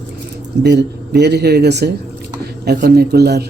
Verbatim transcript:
বের বের হয়ে গেছে। এখন এগুলার